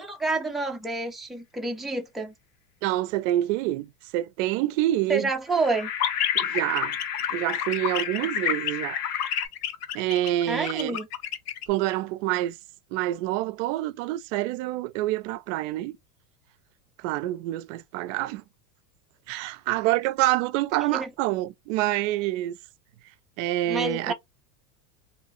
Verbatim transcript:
um lugar do Nordeste, acredita? Não, você tem que ir. Você tem que Você ir. já foi? Já. Já fui algumas vezes já. É, Aí, quando eu era um pouco mais, mais nova, todo, todas as férias eu, eu ia pra praia, né? Claro, meus pais que pagavam. Agora que eu tô adulta, eu não pago mais não. Mas mas é,